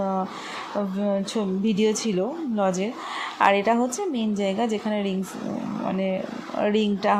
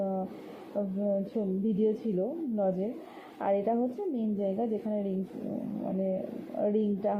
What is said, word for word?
Video ছিল লজের। আর এটা হচ্ছে মেন জায়গা যেখানে রিংস মানে রিংটা